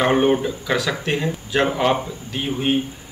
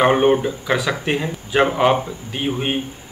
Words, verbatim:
Download कर सकते हैं। जब आप दी हुई